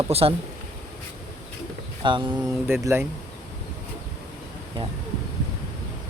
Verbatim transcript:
tapusan ang deadline. Yan.